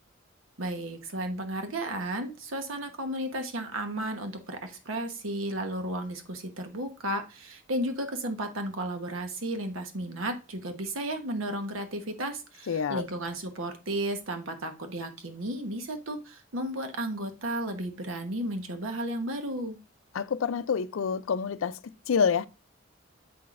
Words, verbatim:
Baik, selain penghargaan, suasana komunitas yang aman untuk berekspresi, lalu ruang diskusi terbuka, dan juga kesempatan kolaborasi lintas minat juga bisa ya mendorong kreativitas. Siap. Lingkungan suportif tanpa takut dihakimi bisa tuh membuat anggota lebih berani mencoba hal yang baru. Aku pernah tuh ikut komunitas kecil ya.